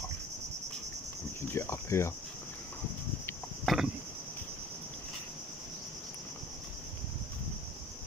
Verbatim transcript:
We can get up here.